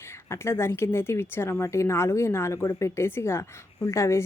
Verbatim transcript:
అట్లా దాని కింద అయితే ఇవి ఇచ్చారన్నమాట. ఈ నాలుగు ఈ నాలుగు కూడా పెట్టేసి ఇక ఉల్టా వేసి